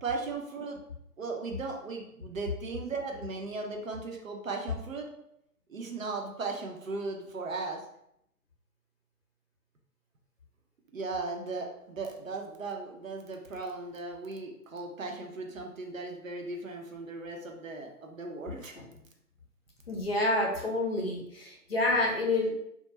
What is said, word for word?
passion fruit. Well, we don't. We the thing that many of the countries call passion fruit is not passion fruit for us. Yeah, the, the that's that that's the problem that we call passion fruit something that is very different from the rest of the of the world. Yeah, totally. Yeah, and it